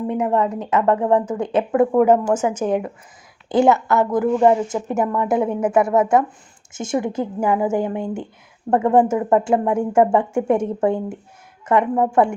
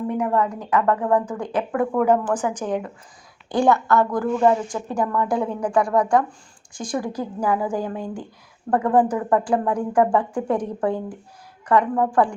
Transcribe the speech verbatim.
నమ్మిన వాడిని ఆ భగవంతుడు ఎప్పుడు కూడా మోసం చేయడు. ఇలా ఆ గురువుగారు చెప్పిన మాటలు విన్న తర్వాత శిష్యుడికి జ్ఞానోదయమైంది. భగవంతుడి పట్ల మరింత భక్తి పెరిగిపోయింది. కర్మ ఫలి